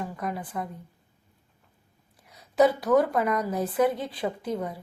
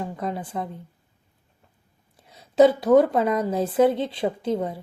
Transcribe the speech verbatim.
शंका नसावी. तर थोरपणा नैसर्गिक शक्तीवर